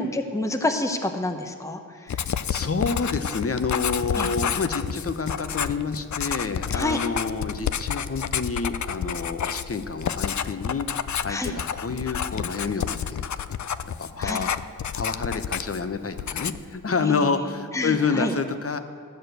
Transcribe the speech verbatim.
結構難しい資格なんですか？そうですね。あの、まあ、実地と学科とありまして、あはい。の、実地は本当に、あの、試験官を相手に、相はい。手がこういうこう悩みを持っていると。やっぱパはい。ワーパワハラで会社を辞めたいとかね。あの、そういう風な、はい。それとか